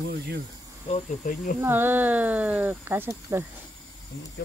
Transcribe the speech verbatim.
Ô, tụi phải nhớ. Nó cá sắt rồi.